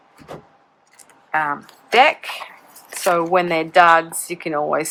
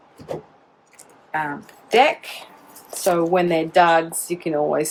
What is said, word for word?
um, deck. So when they're duds, you can always